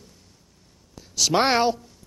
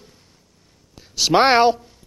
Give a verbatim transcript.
Smile.